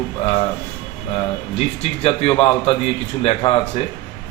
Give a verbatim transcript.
Lipstick জাতীয় বা আলতা দিয়ে কিছু লেখা আছে।